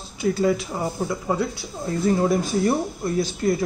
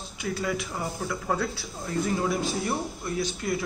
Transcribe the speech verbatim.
streetlight uh, project uh, using NodeMCU E S P eight